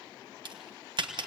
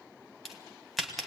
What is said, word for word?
(no speech)